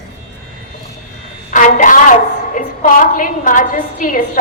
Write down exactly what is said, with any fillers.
And as its sparkling majesty is